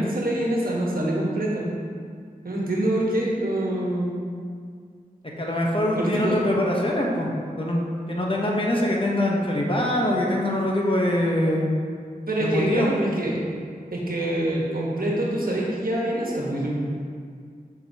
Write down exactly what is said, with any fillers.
Essa é a nossa língua preta. No entiendo por qué. No... Es que a lo mejor tienen otras preparaciones, pues, que no tengan vienesa, que tengan choripán o que tengan otro tipo de. Pero es que, digamos, es que, es que completo, tú sabes que ya vienesa, pues.